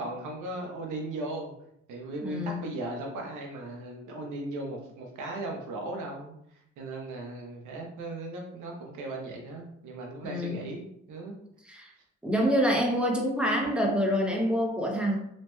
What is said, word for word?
còn không có all in vô thì nguyên nguyên tắc Ừ. bây giờ đâu có ai mà all in vô một một cái đâu, một rổ đâu, cho nên là thế nó nó nó cũng kêu anh vậy đó, nhưng mà anh cũng đang suy Ừ. nghĩ. Ừ. Giống như là em mua chứng khoán đợt vừa rồi là em mua của thằng